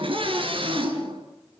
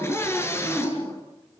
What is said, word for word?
(no speech)